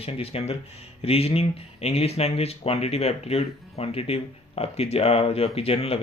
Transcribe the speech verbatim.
जिसके अंदर reasoning, English language, quantitative aptitude, quantitative आपकी जो आपकी जनरल